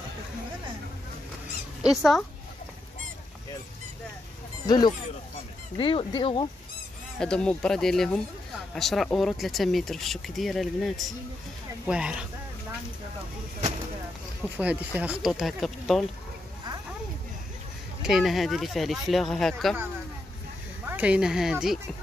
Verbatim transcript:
Et ça? deux euros. dix euros. هادو مبرة داير ليهم عشرة اورو ثلاثة متر. شوفوا كي دايره البنات واعره. شوفوا هذه فيها خطوط هكا بالطول. كاينه هذه اللي فيها لي فلوغ هكا. كاينه هذه